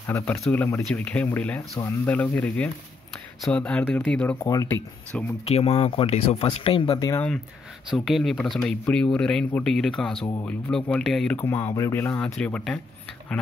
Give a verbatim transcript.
அதை பர்ஸுகளை மடித்து வைக்கவே முடியல. ஸோ அந்தளவுக்கு இருக்குது. ஸோ அது அடுத்துக்கடுத்து இதோட குவாலிட்டி, ஸோ முக்கியமாக குவாலிட்டி. ஸோ ஃபஸ்ட் டைம் பார்த்தீங்கன்னா ஸோ கேள்விப்பட சொல்ல இப்படி ஒரு ரெயின் கோட்டு இருக்கா, ஸோ இவ்வளோ குவாலிட்டியாக இருக்குமா அப்படி இப்படியெல்லாம் ஆச்சரியப்பட்டேன். ஆனால்